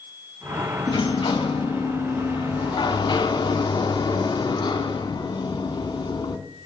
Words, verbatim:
(no speech)